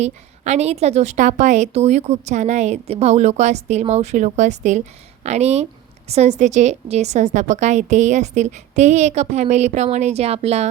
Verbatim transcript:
आणि इथला जो स्टाफ आहे तोही खूप छान आहे. ते भाऊ लोक असतील, मावशी लोक असतील आणि संस्थेचे जे संस्थापक आहेत तेही असतील, तेही एका फॅमिलीप्रमाणे जे आपला